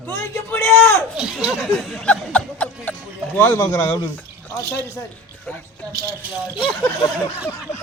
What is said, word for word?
தூக்கி புடியா போய் வாங்குறாங்க அப்படி. ஆ சரி சரி